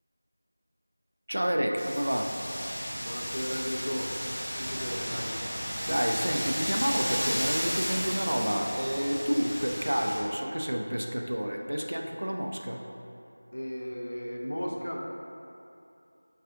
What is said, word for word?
Ciao Eric, come va? Dai, senti, ti chiamavo perché mi hai detto che una roba, e tu per caso, so che sei un pescatore, peschi anche con la mosca? E Mosca